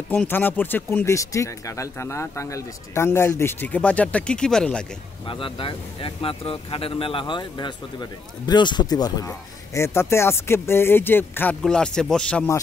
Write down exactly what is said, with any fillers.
কোন থানা পড়ছে, কোন ডিস্ট্রিক্ট? ঘাটাইল থানা, টাঙ্গাইল ডিস্ট্রিক্ট। টাঙ্গাইল ডিস্ট্রিক্টে বাজারটা কি কি বারে লাগে? বাজারটা একমাত্র খাটের মেলা হয় বৃহস্পতিবারে। বৃহস্পতিবার হলে তাতে আজকে এই যে খাটগুলো আসছে বর্ষা মাস